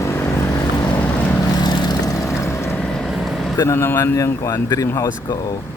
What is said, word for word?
Ito na naman yung kuan, dream house ko, oh.